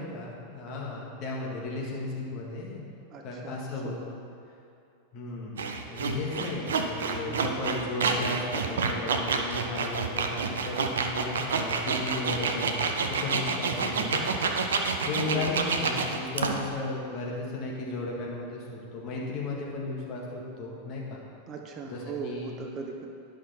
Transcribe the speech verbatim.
का? हां, त्यामध्ये रिलेशनशिपमध्ये कारण अच्छा, असं अच्छा. होतं. हं. म्हणजे हेच नाही की कपल जोडीदार हे मुलांमध्ये विश्वास असं गरजेचं नाही की जोडप्यांमध्येच तुटतो. मैत्रीमध्ये पण विश्वास तुटतो, नाही का? अच्छा. जसं हो, की होतं कधी-कधी.